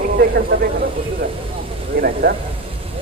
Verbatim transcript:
Injection sa bekalo, ಏನಾಯ್ತಾ?